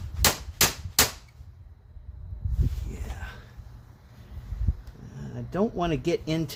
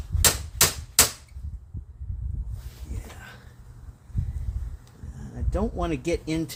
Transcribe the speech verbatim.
Yeah. I don't want to get into